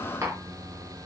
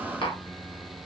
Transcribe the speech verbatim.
(no speech)